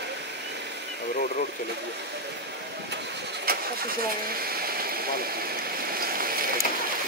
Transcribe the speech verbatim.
अब road road चले गए सब कुछ